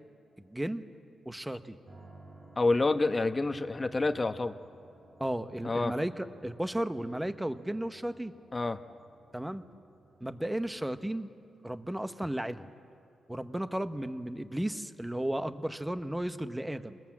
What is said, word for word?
الجن والشياطين. او اللي هو الج- يعني الجن والش- احنا ثلاثة يعتبر. اه ال- اه الملائكه، البشر والملائكه والجن والشياطين. اه تمام. مبدئيا الشياطين ربنا اصلا لعنهم، وربنا طلب من من ابليس اللي هو اكبر شيطان ان هو يسجد لادم.